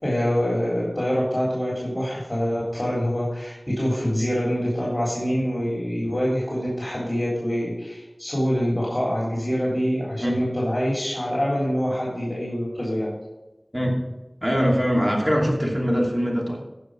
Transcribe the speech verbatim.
آآ الطيارة بتاعته وقعت في البحر، فاضطر إن هو يتوه في جزيرة لمدة أربع سنين، ويواجه كل التحديات وسُبل البقاء على الجزيرة دي عشان إمم. يفضل عايش على أمل إن هو حد يلاقيه وينقذه يعني. إمم. أيوه أنا فاهم، على فكرة أنا شُفت الفيلم ده، الفيلم ده تحفة.